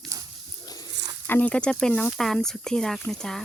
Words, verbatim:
อันนี้ก็จะเป็นน้องตาลสุดที่รักนะจ๊ะ